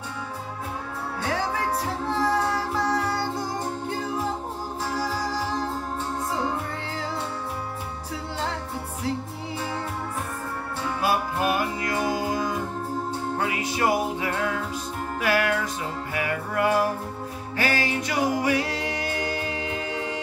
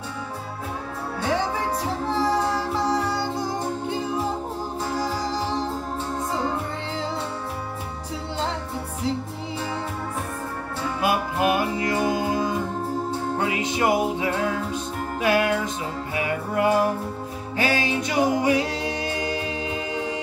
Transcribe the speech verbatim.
Every time I look you over, so real to life it seems. Upon your pretty shoulders there's a pair of angel wings.